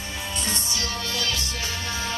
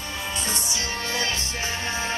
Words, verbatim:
Kiss your lips and I